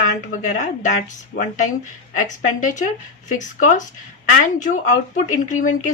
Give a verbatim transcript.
Plant वगैरह, that's one time expenditure, fix cost. And जो output increment के